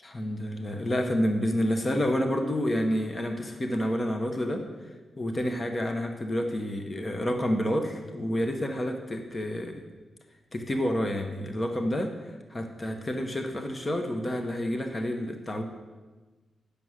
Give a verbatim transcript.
الحمد لله. لا يا فندم، باذن الله سهله. وانا برضو يعني انا متاسف جدا اولا على العطل ده. وتاني حاجه انا هكتب دلوقتي رقم بالعطل، ويا ريت يعني حضرتك ت- ت- تكتبه ورايا يعني الرقم ده. هت- هتكلم الشركه في اخر الشهر، وده اللي هيجي لك عليه التعويض.